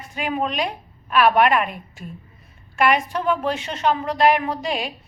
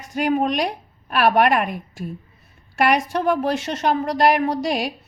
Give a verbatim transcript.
স্ত্রী মরলে আবার আরেকটি। কায়স্থ বা বৈশ্য সম্প্রদায়ের মধ্যে